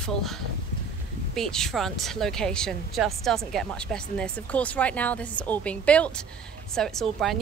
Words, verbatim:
Full beachfront location. Just doesn't get much better than this. Of course, right now this is all being built, so it's all brand new.